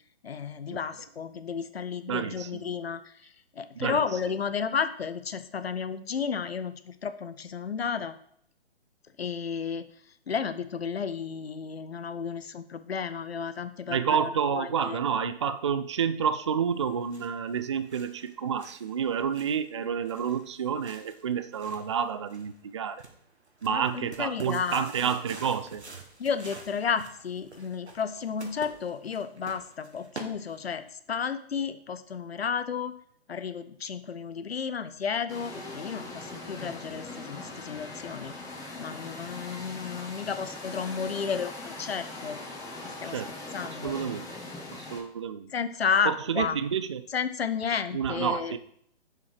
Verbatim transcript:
eh, di Vasco, che devi stare lì due giorni Bravissimo, prima. Eh, però quello di bravissimo. Modena Park, che c'è stata mia cugina, io non ci- purtroppo non ci sono andata, e lei mi ha detto che lei non ha avuto nessun problema, aveva tante Hai palle colto, guarda, raccolte. no, hai fatto un centro assoluto con eh, l'esempio del Circo Massimo. Io ero lì, ero nella produzione e quella è stata una data da dimenticare, ma Ma anche per ta- mon- carità. tante altre cose. Io ho detto ragazzi, il prossimo concerto io basta, ho chiuso, cioè spalti, posto numerato, arrivo cinque minuti prima, mi siedo, perché io non posso più reggere queste, queste situazioni, ma non, non- mica posso, potrò morire per un concerto, stiamo Certo, scherzando, assolutamente, assolutamente. senza Posso dirti acqua, invece senza una, no, niente. sì,